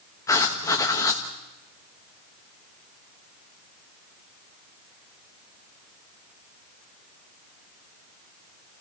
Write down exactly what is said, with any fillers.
(no speech)